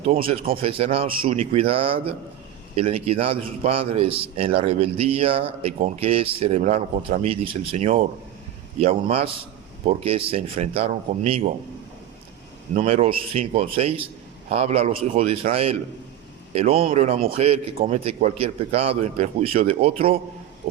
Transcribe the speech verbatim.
Entonces confesarán su iniquidad y la iniquidad de sus padres en la rebeldía y con que se rebelaron contra mí, dice el Señor, y aún más porque se enfrentaron conmigo. Números cinco, seis, habla a los hijos de Israel: el hombre o la mujer que comete cualquier pecado en perjuicio de otro